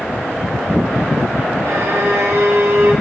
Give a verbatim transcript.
(no speech)